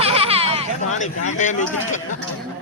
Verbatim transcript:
પાણી કાઢે નહીં.